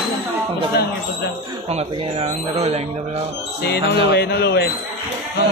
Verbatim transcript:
Pagkatang ipos lang. Pagkatang lang, naro lang. Si Nong Luwe, Nong Luwe.